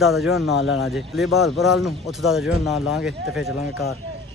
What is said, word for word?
ਦਾਦਾ ਜੀ ਨੂੰ ਨਾਲ ਲੈਣਾ ਜੇ ਲੈ ਬਹਾਲਪੁਰ ਵੱਲ ਨੂੰ, ਉੱਥੇ ਦਾਦਾ ਜੀ ਨੂੰ ਨਾਲ ਲਾਂਗੇ ਤੇ ਫਿਰ ਚੱਲਾਂਗੇ ਘਰ।